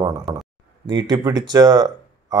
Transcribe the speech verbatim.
നീട്ടിപ്പിടിച്ച